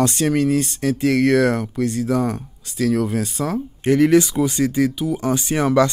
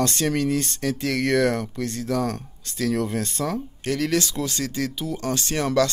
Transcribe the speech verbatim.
ancien ministre intérieur, président Sténio Vincent. Eli Lescaut, c'était tout ancien ambassadeur